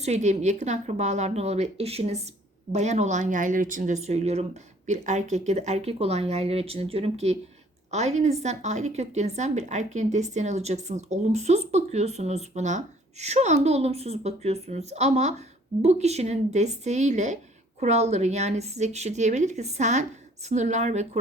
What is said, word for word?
söyleyeyim, yakın akrabalardan olabilir, eşiniz bayan olan yaylar için de söylüyorum. Bir erkek ya da erkek olan yaylar için de diyorum ki ailenizden, aile köklerinizden bir erkeğin desteğini alacaksınız. Olumsuz bakıyorsunuz buna. Şu anda olumsuz bakıyorsunuz ama bu kişinin desteğiyle kuralları, yani size kişi diyebilir ki sen sınırlar ve kurallar